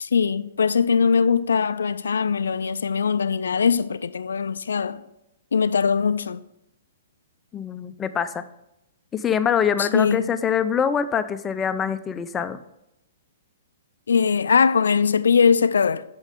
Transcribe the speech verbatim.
Sí, por eso es que no me gusta planchármelo, ni hacerme ondas, ni nada de eso, porque tengo demasiado y me tardo mucho. Mm, me pasa. Y sin embargo, yo me lo tengo que Sí. hacer el blower para que se vea más estilizado. Eh, ah, con el cepillo y el secador.